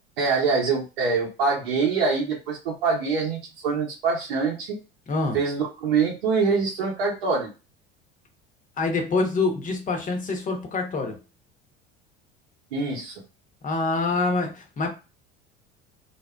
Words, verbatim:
É, aliás, eu, é, eu paguei, aí depois que eu paguei, a gente foi no despachante, Ah. fez o documento e registrou em cartório. Aí depois do despachante vocês foram pro cartório. Isso. Ah, mas, mas